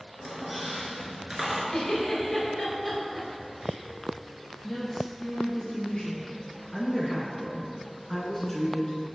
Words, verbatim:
Under Hatfield, I was treated